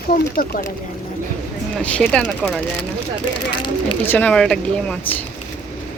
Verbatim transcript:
Phone তো করা যায় না, না সেটা না করা যায় না। পিছনে আবার একটা গেম আছে।